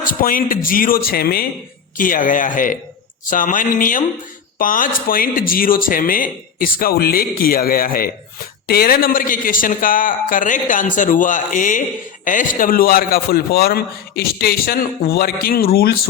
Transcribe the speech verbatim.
पाँच point zero छह में किया गया है। सामान्य नियम पाँच पॉइंट जीरो छह में इसका उल्लेख किया गया है। तेरह नंबर के क्वेश्चन का करेक्ट आंसर हुआ ए। एस डब्ल्यू आर का full form station working rules